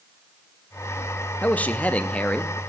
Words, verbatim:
How is she heading, Harry?